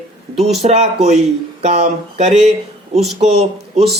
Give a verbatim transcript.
दूसरा कोई काम करे उसको उस